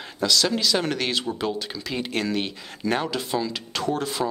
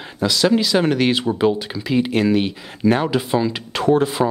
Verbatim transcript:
Now, seventy-seven of these were built to compete in the now defunct Tour de France